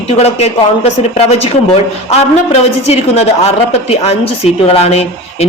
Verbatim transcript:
സീറ്റുകളൊക്കെ കോൺഗ്രസിന് പ്രവചിക്കുമ്പോൾ അർണബ് പ്രവചിച്ചിരിക്കുന്നത് അറുപത്തി അഞ്ച് സീറ്റുകളാണ്.